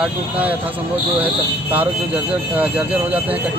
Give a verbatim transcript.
घटना यथासंभव जो है तारों जो जर्जर जर्जर हो जाते हैं।